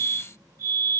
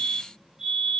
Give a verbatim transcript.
(no speech)